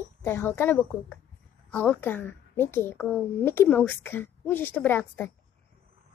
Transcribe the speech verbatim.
To je holka nebo kluk? Holka. Mickey, jako Mickey Mouska. Můžeš to brát tak.